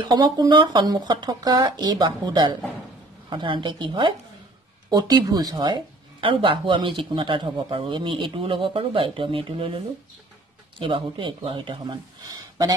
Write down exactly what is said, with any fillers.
সমকোণৰ সন্মুখত থকা এই বাহুডাল সাধাৰণতে কি হয় অতিভুজ হয় আৰু বাহু আমি যিকোনো এটা ধব পাৰো আমি এটু লব পাৰো বা এটু আমি এটু লৈ ললো এই বাহুটো এটু আহিতে সমান মানে